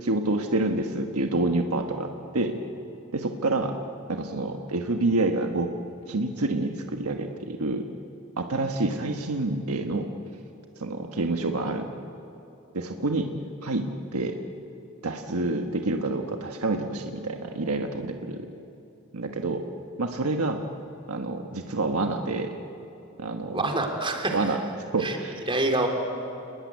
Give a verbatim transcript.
仕事をしてるんですっていう導入パートがあって、でそこからなんかその エフビーアイ がご秘密裏に作り上げている新しい最新鋭のその刑務所がある。でそこに入って脱出できるかどうか確かめてほしいみたいな依頼が飛んでくるんだけど、まあ、それがあの実は罠で、あの罠罠そう依頼が